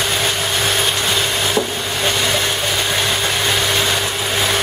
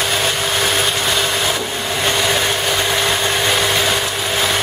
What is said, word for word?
(no speech)